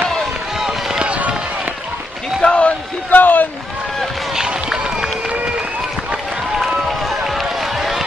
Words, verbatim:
Keep going, keep going.